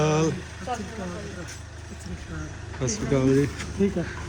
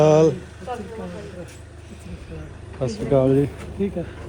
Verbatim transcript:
ਸਤਿ ਸ਼੍ਰੀ ਅਕਾਲ ਜੀ। ਠੀਕ ਹੈ।